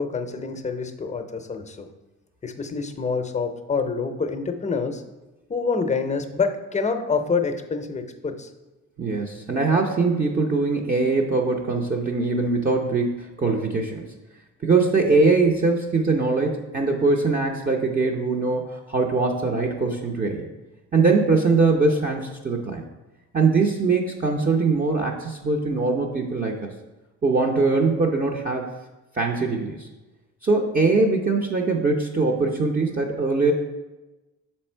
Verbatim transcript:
consulting service to others also, especially small shops or local entrepreneurs who want guidance but cannot afford expensive experts. Yes, and I have seen people doing A I powered consulting even without big qualifications. Because the A I itself gives the knowledge and the person acts like a guide who know how to ask the right question to A I and then present the best answers to the client. And this makes consulting more accessible to normal people like us who want to earn but do not have fancy degrees. So A I becomes like a bridge to opportunities that earlier